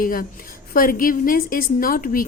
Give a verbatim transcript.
forgiveness is not week